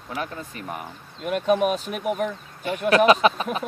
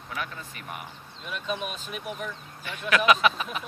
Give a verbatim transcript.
We're not going to see Mom. You want to come uh, sleep over Joshua's house?